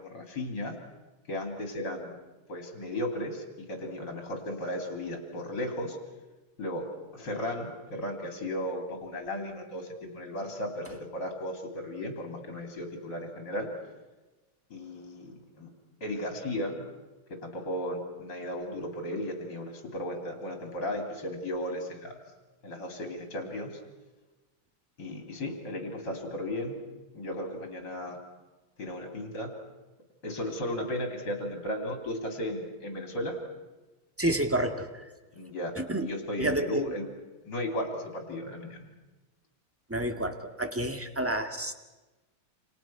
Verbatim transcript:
Rafinha, que antes eran pues mediocres y que ha tenido la mejor temporada de su vida por lejos. Luego Ferran, Ferran que ha sido un poco una lágrima todo ese tiempo en el Barça, pero esta temporada ha jugado súper bien, por más que no haya sido titular en general. Y Eric García, que tampoco nadie daba un duro por él y ha tenido una súper buena, buena temporada, inclusive metió goles en las, en las dos semis de Champions. Y, y sí, el equipo está súper bien. Yo creo que mañana tiene buena pinta. Es solo, solo una pena que sea tan temprano. ¿Tú estás en, en Venezuela? Sí, sí, correcto. Ya, yo estoy en Perú, en nueve y cuarto es el partido de la mañana. nueve y cuarto. Aquí es a las